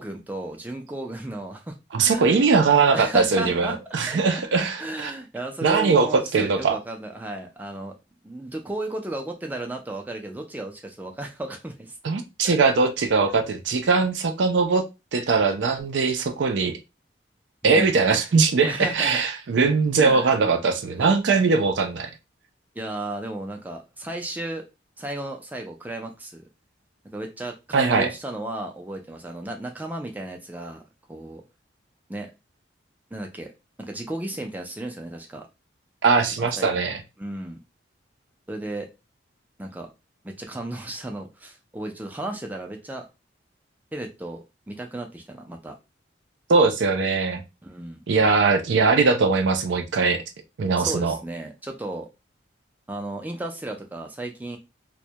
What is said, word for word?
軍と準行軍のあそこ意味わからなかったですよ、自分。いやそれ何が起こってるのよくわか。かんない。はい。あの、どこういうことが起こってんだろうなとはわかるけど、どっちがどっちかちょっとわかんわかんないです。どっちがどっちか分かって、時間遡ってたらなんでそこに、えみたいな感じで、全然分かんなかったですね。何回見ても分かんない。いやー、でもなんか、最終、最後の最後、クライマックス、なんかめっちゃはいはい。感動したのは覚えてます。あの、な、仲間みたいなやつが、こう、ね、なんだっけ、なんか自己犠牲みたいなのするんですよね、確か。ああ、しました最後。ね。うん。それで、なんか、めっちゃ感動したの覚えて、ちょっと話してたらめっちゃ、テネット見たくなってきたな、また。そうですよね。うん。いやー、いや、ありだと思います。もう一回見直そうですすの。ね。ちょっと、あの、インターステラーとか最近